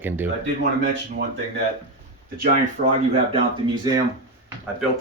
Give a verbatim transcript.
can do. I did want to mention one thing, that the giant frog you have down at the museum, I built